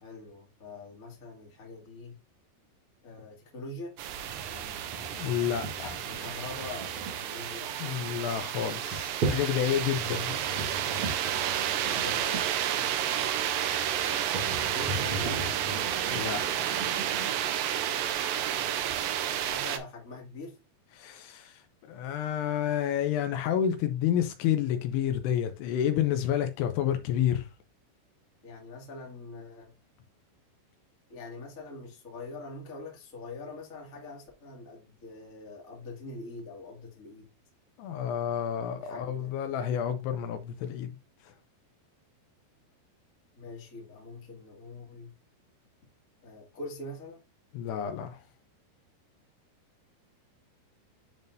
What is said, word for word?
حلو، فمثلا الحاجة دي آه، تكنولوجيا؟ لا. كهرباء؟ فيزياء؟ لا خالص. حاجة بدائية جدا. لا. حاجة حجمها كبير؟ آه يعني حاول تديني سكيل كبير ديت ايه بالنسبة لك يعتبر كبير. يعني مثلا آه، يعني مثلا مش صغيرة، أنا ممكن أقول لك الصغيرة مثلا حاجة مثلا قد آه، قبضتين الإيد أو قبضة الإيد. آه الحجم ده. أفضل، لا هي أكبر من قبضة الإيد. ماشي، يبقى ممكن نقول آه، كرسي مثلا. لا لا.